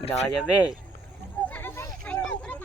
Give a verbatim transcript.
যাওয়া যাবে?